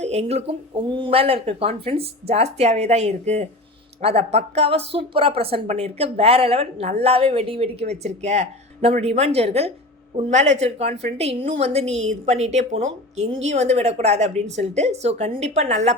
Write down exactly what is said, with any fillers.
எங்களுக்கும் உங்க மேலே இருக்க கான்ஃபிடன்ஸ் ஜாஸ்தியாகவே தான் இருக்குது. அதை பக்காவாக சூப்பராக ப்ரெசென்ட் பண்ணியிருக்க, வேறு லெவல், நல்லாவே வெடி வெடிக்க வச்சுருக்க. நம்மளுடைய இமாஞ்சர்கள் உன் மேலே வச்சுருக்க கான்ஃபிடென்ட்டு இன்னும் வந்து நீ இது பண்ணிகிட்டே போகணும், எங்கேயும் வந்து விடக்கூடாது அப்படின்னு சொல்லிட்டு. ஸோ கண்டிப்பாக நல்லா